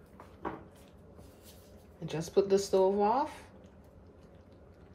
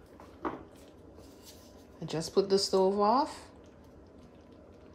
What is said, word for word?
I just put the stove off.